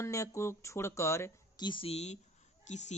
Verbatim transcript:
अन्य को छोड़कर किसी किसी